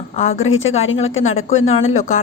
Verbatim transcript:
ആഗ്രഹിച്ച കാര്യങ്ങളൊക്കെ നടക്കുമെന്നാണല്ലോ